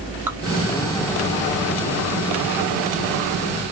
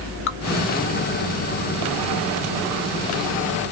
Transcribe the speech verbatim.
(no speech)